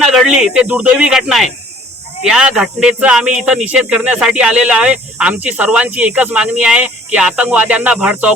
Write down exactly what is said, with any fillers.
घडली ते दुर्दैवी घटना आहे। त्या घटनेचा आम्ही इथं निषेध करण्यासाठी आलेलो आहे। आमची सर्वांची एकच मागणी आहे की आतंकवाद्यांना भडचौ